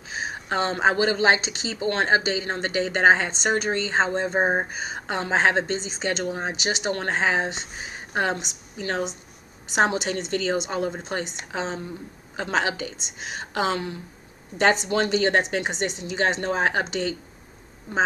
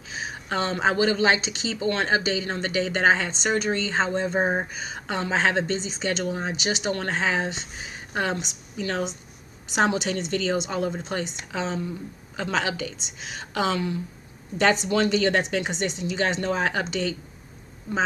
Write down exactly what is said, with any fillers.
Um, I would have liked to keep on updating on the day that I had surgery. However, um, I have a busy schedule and I just don't want to have, um, you know, simultaneous videos all over the place um, of my updates. Um, that's one video that's been consistent. You guys know I update